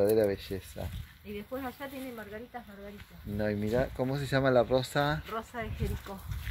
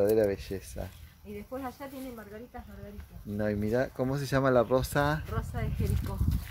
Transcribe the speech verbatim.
verdadera belleza. Y después allá tienen margaritas, margaritas. No, y mira, ¿cómo se llama la rosa? Rosa de Jericó.